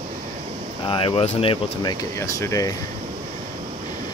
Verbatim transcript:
I wasn't able to make it yesterday.